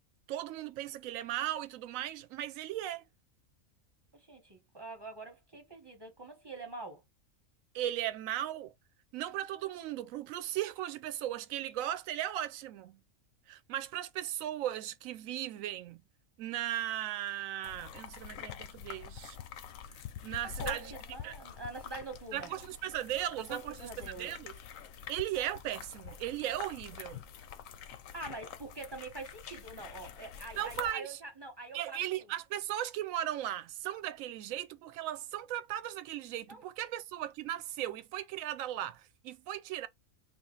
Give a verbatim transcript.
Todo mundo pensa que ele é mau e tudo mais, mas ele é. Gente, agora eu fiquei perdida. Como assim ele é mau? Ele é mau, não pra todo mundo, pro, pro círculo de pessoas que ele gosta, ele é ótimo. Mas para as pessoas que vivem na. Eu não sei como é que é em português. Na, na cidade. Corte, na, na cidade noturna. Na Corte dos Pesadelos, na Corte dos Pesadelos, ele é o péssimo, ele é horrível. Ah, mas porque também faz sentido, não? Ó, é, aí, não aí, faz. Aí já, não, aí é, ele, as pessoas que moram lá são daquele jeito porque elas são tratadas daquele jeito. Não. Porque a pessoa que nasceu e foi criada lá e foi tirada